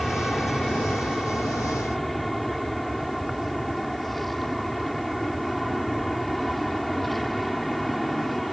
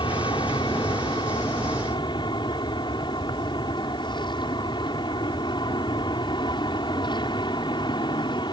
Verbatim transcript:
(no speech)